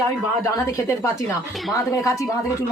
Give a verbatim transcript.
আমি ডানাতে খেতে পাচ্ছি না, বাঁ থেকে খাচ্ছি, বাঁ থেকে চুল